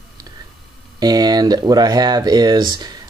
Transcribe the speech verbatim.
And what I have is